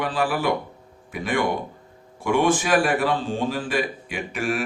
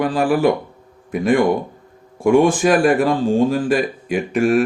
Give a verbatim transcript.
എന്നല്ലല്ലോ. പിന്നെയോ കൊലോസ്യ ലേഖനം മൂന്നിന്റെ എട്ടിൽ